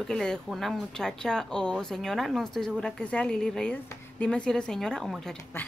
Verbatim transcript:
que le dejó una muchacha o señora, no estoy segura que sea. Lili Reyes, dime si eres señora o muchacha.